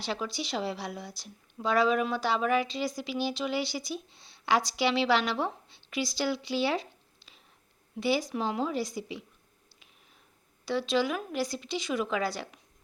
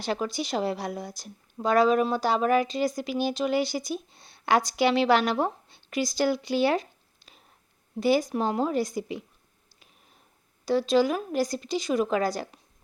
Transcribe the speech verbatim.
আশা করছি সবাই ভালো আছেন। বরাবরের মতো আবারও একটি রেসিপি নিয়ে চলে এসেছি। আজকে আমি বানাবো crystal clear veg momo recipe. তো চলুন রেসিপিটি শুরু করা যাক।